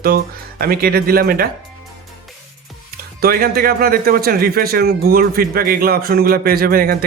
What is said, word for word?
তো আমি কেটে দিলাম এটা। তো এখান থেকে আপনারা দেখতে পাচ্ছেন রিফ্রেশ এবং গুগল ফিডব্যাক এগুলো অপশনগুলো পেয়ে যাবেন এখান থেকে।